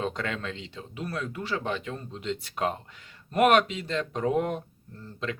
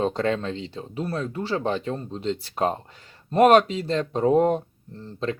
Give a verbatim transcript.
окреме відео. Думаю, дуже багатьом буде цікаво. Мова піде про